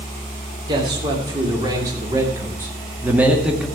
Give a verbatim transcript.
Death swept through the ranks of the redcoats. The men at the